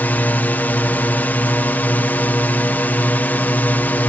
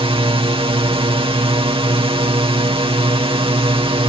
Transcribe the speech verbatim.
(no speech)